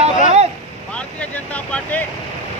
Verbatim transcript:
Bharatiya Janata party